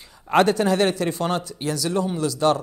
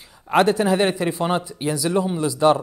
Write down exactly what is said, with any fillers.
عادة هذه التليفونات ينزل لهم الإصدار